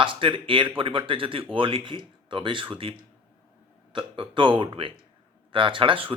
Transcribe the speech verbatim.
লাস্টের এর পরিবর্তে যদি ও লিখি তবেই সুদীপ তো উঠবে, তাছাড়া